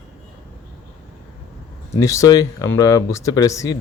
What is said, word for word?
নিশ্চয়ই আমরা বুঝতে পেরেছি